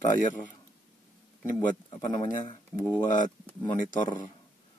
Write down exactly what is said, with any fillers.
layar ini buat apa namanya buat monitor